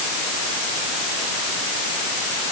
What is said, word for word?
(no speech)